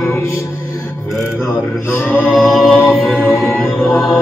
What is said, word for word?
ונרנע ונרנע